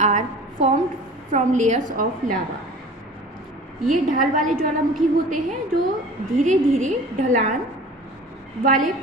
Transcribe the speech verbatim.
Are formed from layers of lava. ये ढाल वाले ज्वालामुखी होते हैं जो धीरे धीरे ढलान वाले